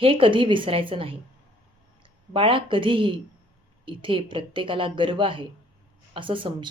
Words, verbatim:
हे कधी विसरायचं नाही. बाळा, कधीही इथे प्रत्येकाला गर्व आहे असं समजू